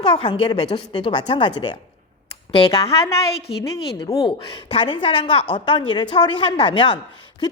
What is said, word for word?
사람과 관계를 맺었을 때도 마찬가지래요. 내가 하나의 기능인으로 다른 사람과 어떤 일을 처리한다면 그